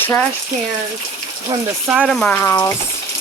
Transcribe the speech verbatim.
trash cans from the side of my house.